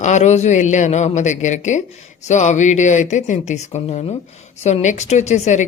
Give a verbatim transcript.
ఆ రోజు వెళ్ళాను అమ్మ దగ్గరికి. సో ఆ వీడియో అయితే నేను తీసుకున్నాను. సో నెక్స్ట్ వచ్చేసరికి